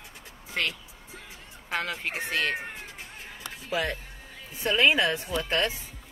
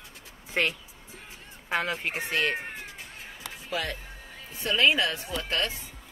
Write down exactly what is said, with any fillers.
See? I don't know if you can see it. But Selena's with us.